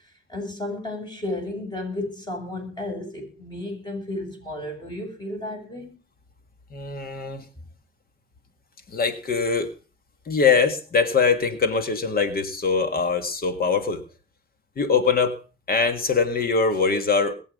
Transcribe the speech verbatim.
and sometimes sharing them with someone else it make them feel smaller. Do you feel that way? Mm, like, uh, yes, that's why I think conversation like this so are so powerful. You open up, and suddenly your worries are